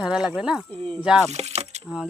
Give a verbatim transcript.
झाला लागले ना जाम.